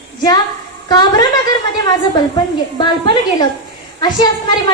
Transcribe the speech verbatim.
ज्या काबरा नगर मध्ये माझं बालपण बालपण गेलं अशी असणारी